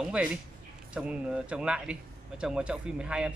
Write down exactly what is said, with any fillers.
Trồng về đi, trồng trồng lại đi, mà trồng vào chậu phi mười hai ăn